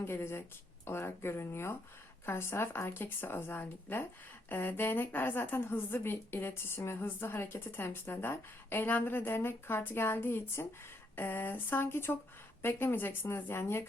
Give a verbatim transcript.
gelecek olarak görünüyor. Karşı taraf erkekse özellikle. E, değnekler zaten hızlı bir iletişimi, hızlı hareketi temsil eder. Eylemde de değnek kartı geldiği için e, sanki çok beklemeyeceksiniz. Yani yakın